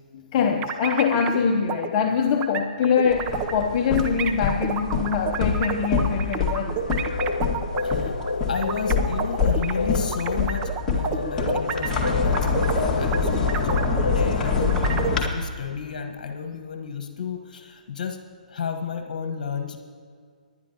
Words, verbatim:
Correct. Okay, absolutely right. That was the popular popular series back in uh, twenty twenty and twenty twenty-one. I was, you know, really so much, you know, like interested in that series that I used to watch it all day. I don't even used to study, and I don't even used to just have my own lunch